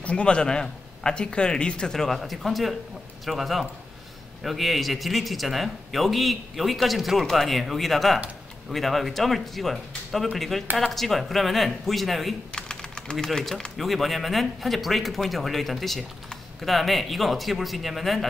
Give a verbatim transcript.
궁금하잖아요. 아티클 리스트 들어가서 아티클 컨트 들어가서 여기에 이제 딜리트 있잖아요. 여기 여기까지는 들어올 거 아니에요. 여기다가 여기다가 여기 점을 찍어요. 더블 클릭을 따닥 찍어요. 그러면은 보이시나요? 여기 여기 들어있죠? 여기 뭐냐면은 현재 브레이크 포인트가 걸려있다는 뜻이에요. 그 다음에 이건 어떻게 볼 수 있냐면은